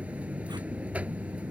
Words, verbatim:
(no speech)